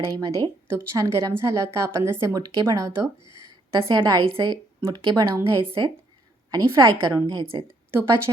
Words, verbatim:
कढईमध्ये तूप छान गरम झालं का आपण जसे मुटके बनवतो तसे या डाळीचे मुटके बनवून घ्यायचे आणि फ्राय करून घ्यायचे. तुपाच्या